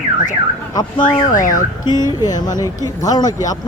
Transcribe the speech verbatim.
আচ্ছা, আপনার কি মানে কি ধারণা কি আপনার